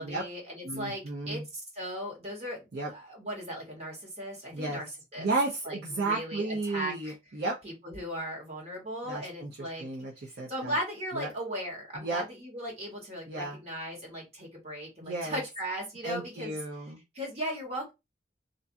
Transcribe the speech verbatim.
Yep. and it's like, Mhm. it's so those are Yep. uh, what is that, like a narcissist? I think Yes. narcissists, Yes, like, really attack exactly. Yep. people who are vulnerable, That's and it's like interesting that you said so I'm that. glad that you're, like, Yep. aware. I'm glad Yep. that you were, like, able to, like, Yeah. recognize and, like, take a break and, like, touch Yes. grass, you know, Thank because you. 'cause yeah, you're wel